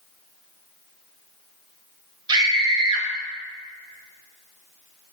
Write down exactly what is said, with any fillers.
(no speech)